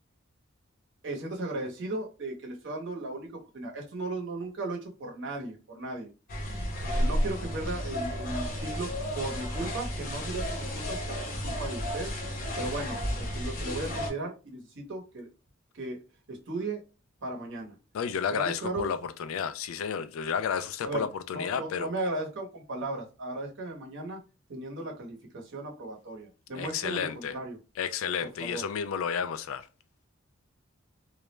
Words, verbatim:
eh, sientas agradecido de que le estoy dando la única oportunidad. Esto no, lo, no nunca lo he hecho por nadie, por nadie. No quiero que pierda el, el siglo por mi culpa, que no sería por mi culpa, que es culpa de usted. Pero bueno, lo que le voy a considerar y necesito que, que estudie para mañana. No, y yo le ¿Estamos agradezco por la claros? oportunidad. Sí, señor, yo le agradezco a usted A por la ver, no, oportunidad, no, no me pero agradezcan con palabras, agradezcame mañana teniendo la calificación aprobatoria. Demuéstrame lo excelente, contrario, por excelente. Y eso favor. mismo lo voy a demostrar.